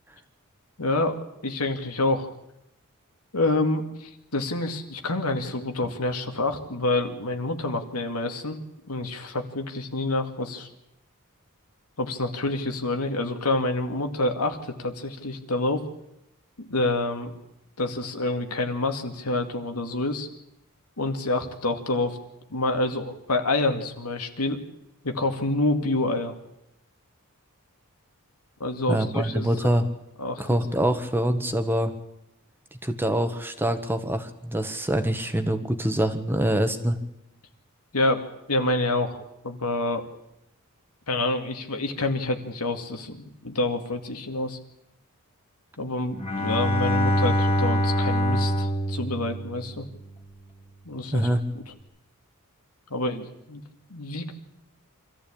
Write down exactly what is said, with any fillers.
Ja, ich eigentlich auch. Ähm, das Ding ist, ich kann gar nicht so gut auf Nährstoffe achten, weil meine Mutter macht mir immer Essen und ich frage wirklich nie nach, was, ob es natürlich ist oder nicht. Also klar, meine Mutter achtet tatsächlich darauf, ähm, dass es irgendwie keine Massentierhaltung oder so ist. Und sie achtet auch darauf, mal, also bei Eiern zum Beispiel, wir kaufen nur Bio-Eier. Also auf Ja, meine solches Mutter achtet kocht sie. auch für uns, aber die tut da auch stark drauf achten, dass eigentlich wir nur gute Sachen äh, essen. Ja, ja, meine ja auch. Aber keine Ahnung, ich, ich kann mich halt nicht aus. Das, darauf wollte ich hinaus. Aber ja, meine Mutter tut da uns keinen Mist zubereiten, weißt du? Und das finde ich auch Aha. gut. Aber wie